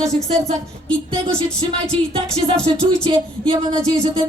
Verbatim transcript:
w naszych sercach i tego się trzymajcie i tak się zawsze czujcie. Ja mam nadzieję, że ten